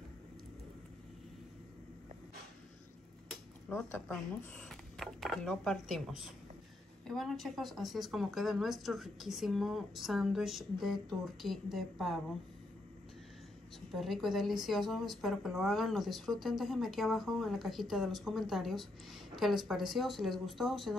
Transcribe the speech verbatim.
Lo tapamos y lo partimos. Y bueno, chicos, así es como queda nuestro riquísimo sándwich de turkey de pavo. Súper rico y delicioso. Espero que lo hagan, lo disfruten. Déjenme aquí abajo en la cajita de los comentarios qué les pareció, si les gustó, si no